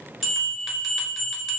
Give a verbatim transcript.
(no speech)